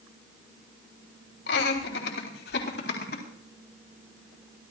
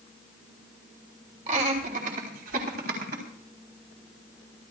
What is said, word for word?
(no speech)